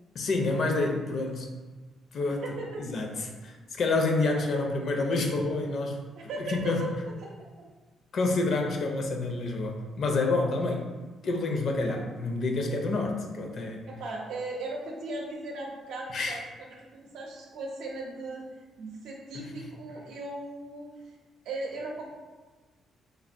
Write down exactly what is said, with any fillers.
Sim, é mais de. Pronto. Pronto. Exato. Se calhar os indianos chegaram primeiro a Lisboa e nós aqui consideramos que é uma cena de Lisboa. Mas é bom também. Que bolinhos de bacalhau. Não me digas que é do norte, que eu até. Epá, eh, era o que eu tinha a dizer há bocado, sabes? Quando tu começaste com a cena de, de ser típico, eu, eh, eu não